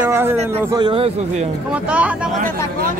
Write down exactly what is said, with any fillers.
Bajen en los hoyos esos, sí. Como todos andamos de tacón.